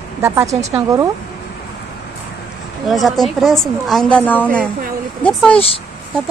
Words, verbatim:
Da patinha de canguru? Ela já tem preço? Ainda não, né? Depois.